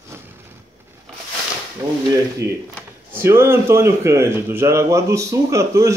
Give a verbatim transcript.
Vamos ver aqui. Senhor Antônio Cândido, Jaraguá do Sul, quatorze